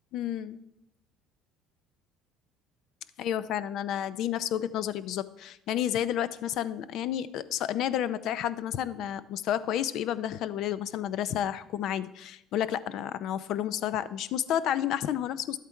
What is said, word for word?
إمم. أيوه فعلًا، أنا دي نفس وجهة نظري بالضبط، يعني زي دلوقتي مثلًا يعني ص نادر لمّا تلاقي حد مثلًا مستواه كويس ويبقى مدخّل ولاده مثلًا مدرسة حكومة عادي، يقول لك لأ أنا أنا هاوفّر لهم مستوى تع مش مستوى تعليم أحسن هو نفس مس